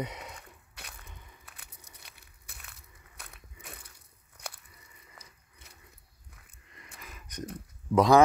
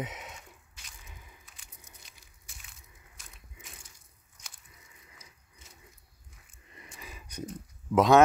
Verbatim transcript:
Behind